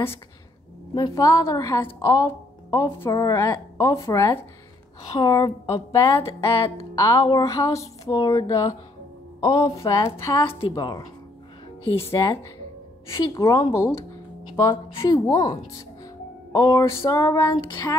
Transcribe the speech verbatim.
asked. My father has offered, offered her a bed at our house for the Ophel festival, he said. She grumbled, but she won't. Our servant